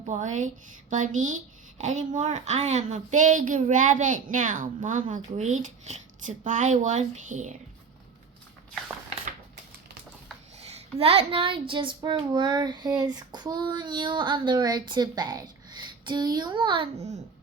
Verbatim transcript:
boy bunny anymore. I am a big rabbit now. Mom agreed to buy one pair. That night, Jasper wore his cool new underwear to bed. Do you want